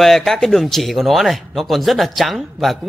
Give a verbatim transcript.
Về các cái đường chỉ của nó này, nó còn rất là trắng và cũng